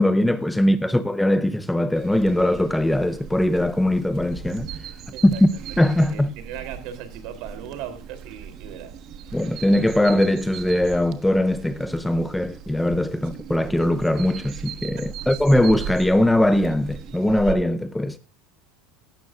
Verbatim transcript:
cuando viene, pues en mi caso pondría a Leticia Sabater, ¿no? Yendo a las localidades de por ahí de la Comunitat Valenciana. Exacto. Tiene la canción Salchipapa, luego la buscas y, y verás. Bueno, tiene que pagar derechos de autora, en este caso esa mujer, y la verdad es que tampoco la quiero lucrar mucho, así que algo me buscaría, una variante, alguna variante pues.